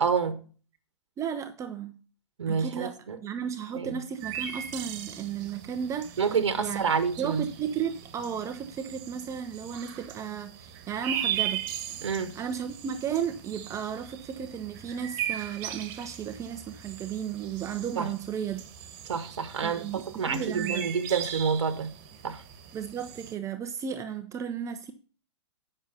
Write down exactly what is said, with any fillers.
آه. لا، لأ طبعًا، مش أكيد لأ، حاسة؟ يعني أنا مش هاحُط إمم. نَفْسي في مكان أصلًا إن إن المكان ده ممكن يأثّر يعني عليكِ رافض مثلًا. فكرة آه، رافض فكرة مثلًا اللي هو الناس تبقى يعني أنا محجبة، إمم. أنا مش هاروح مكان يبقى رافض فكرة إن في ناس لأ ما ينفعش يبقى في ناس محجبين ويبقى عندهم صح. العنصرية دي. صح، صح، أنا يعني متّفقة معاكِ أبعد جدًا، عنها. جدًا في الموضوع ده، صح. بالضبط كده. بُصّي، أنا مضطرة إن أنا أسي